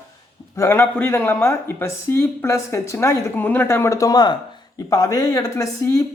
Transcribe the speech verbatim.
ஆனால் புரியுதுங்களாம்மா? இப்போ C plus ஹெச்னா இதுக்கு முந்தின டைம் எடுத்தோமா, இப்போ அதே இடத்துல சி